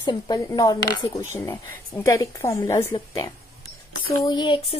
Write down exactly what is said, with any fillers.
Simple normal से question है, direct formulas लगते हैं. सो so, ये एक्सरसाइज